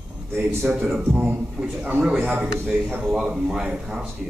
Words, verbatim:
They accepted a poem, which I'm really happy because they have a lot of Mayakovsky